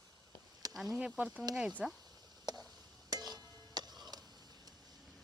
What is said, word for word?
आणि हे परतून घ्यायचं.